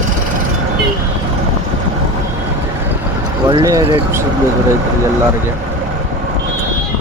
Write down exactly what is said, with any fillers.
ಒಳ್ಳೆಯ ರೇಟ್ ಸಿಗಬೇಕು ರೈತರಿಗೆ ಎಲ್ಲರಿಗೆ.